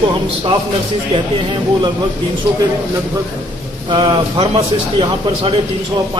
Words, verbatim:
तो हम staff nurses कहते हैं वो लगभग तीन सौ के लगभग, फार्मासिस्ट यहाँ पर साढ़े तीन सौ